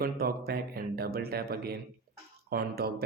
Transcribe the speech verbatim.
on talkback and double tap again on talkback.